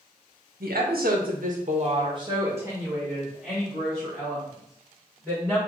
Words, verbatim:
The episodes of this blot are so attenuated of any grosser elements that nothing